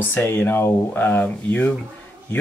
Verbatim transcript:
say, you know, um, you